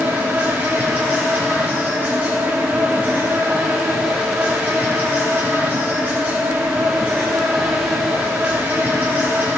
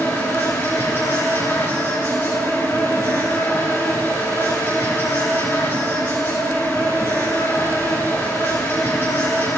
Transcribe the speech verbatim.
(no speech)